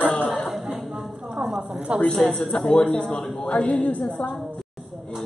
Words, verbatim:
Uh, appreciate it. Gordon is going to go ahead. Are you using slides?